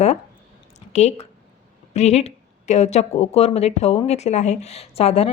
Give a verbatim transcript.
Cake preheat च्या कुकरमध्ये ठेवून घेतलेला आहे. साधारण